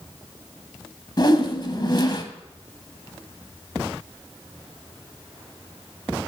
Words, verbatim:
(no speech)